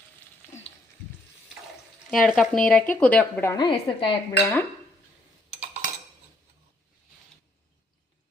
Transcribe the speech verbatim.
ಎರಡು ಕಪ್ ನೀರು ಹಾಕಿ ಕುದಿಯೋಕೆ ಬಿಡೋಣ. ಹೆಸರು ಕಾಯಕ್ಕೆ ಬಿಡೋಣ.